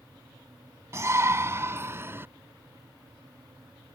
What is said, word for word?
(no speech)